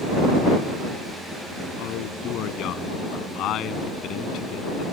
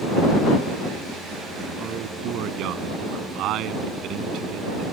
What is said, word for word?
Oh, poor young, alive, but into